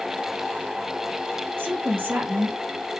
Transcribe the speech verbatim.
Super, certainly.